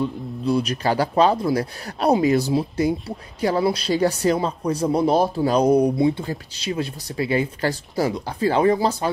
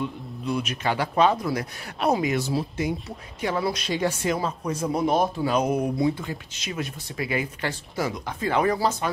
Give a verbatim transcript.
do, de cada quadro, né? Ao mesmo tempo que ela não chega a ser uma coisa monótona ou muito repetitiva de você pegar e ficar escutando. Afinal, em algumas fases